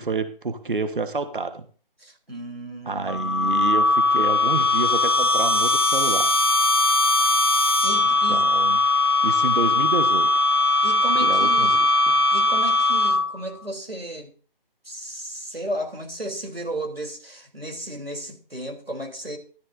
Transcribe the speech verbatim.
foi porque eu fui assaltado. Hum. Aí eu fiquei alguns dias até comprar um outro celular. E, então, e, isso em dois mil e dezoito. E como é que, e como é que, como é que você, sei lá, como é que você se virou desse, nesse, nesse tempo? Como é que você